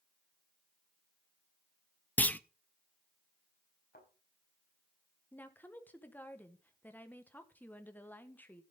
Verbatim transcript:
Now come into the garden, that I may talk to you under the lime tree.